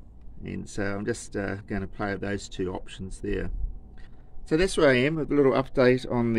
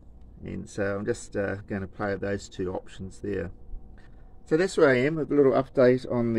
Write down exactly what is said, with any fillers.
And so I'm just uh, going to play with those two options there. So that's where I am with a little update on